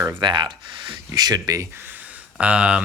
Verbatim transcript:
of that. You should be. Um,